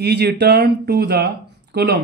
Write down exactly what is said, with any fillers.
is returned to the column.